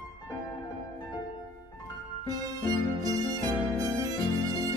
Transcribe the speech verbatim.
(no speech)